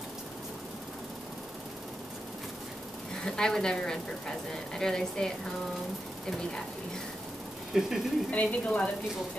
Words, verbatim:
I would never run for president. I'd rather stay at home and be happy. And I think a lot of people